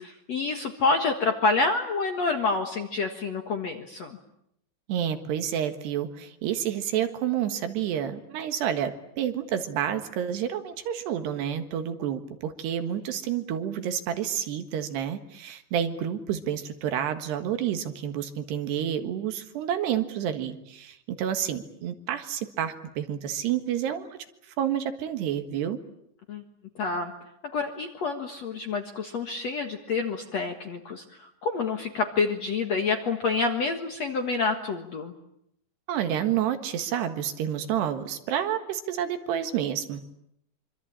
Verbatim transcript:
E isso pode atrapalhar ou é normal sentir assim no começo? É, pois é, viu? Esse receio é comum, sabia? Mas olha, perguntas básicas geralmente ajudam, né? Todo o grupo, porque muitos têm dúvidas parecidas, né? Daí, grupos bem estruturados valorizam quem busca entender os fundamentos ali. Então, assim, participar com perguntas simples é uma ótima forma de aprender, viu? Hum, tá. Agora, e quando surge uma discussão cheia de termos técnicos? Como não ficar perdida e acompanhar mesmo sem dominar tudo? Olha, anote, sabe, os termos novos para pesquisar depois mesmo.